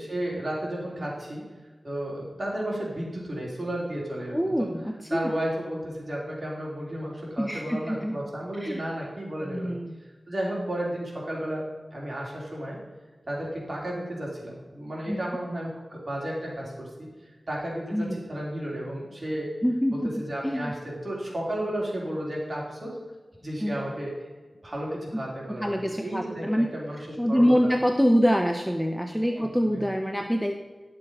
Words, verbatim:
সে রাতে যখন খাচ্ছি, তো তাদের বাসায় বিদ্যুৎও নেই। সোলার দিয়ে চলে ও! এরকম। তো আচ্ছা। তার ওয়াইফ ও বলতেছে যে, "আপনাকে আমরা মুরগির মাংস খাওয়াতে বললাম না এত লস।" আমি বললাম যে, "না, না কি বলেন এগুলো?" হুম। তো যাই হোক পরের দিন সকালবেলা আমি আসার সময় তাদেরকে টাকা দিতে যাচ্ছিলাম। মানে হু, এটা হু। আমার মনে হয় আমি খুব ক বাজে একটা কাজ করছি। টাকা দিতে যাচ্ছি তারা নিল না এবং সে বলতেছে যে, "আপনি আসতেন।" তো সকালবেলাও সে বলল যে, একটা আফসোস যে সে হুম। আমাকে ভালো কিছু খাওয়াতে পারল না। ভালো তো কিছু এই যে খাওয়াতে পারে। দেখেন মানে একটা মানুষের ওদের সরলতা। মনটা কত উদার আসলে। আসলেই কত একদম, উদার। একদম। মানে আপনি দেখ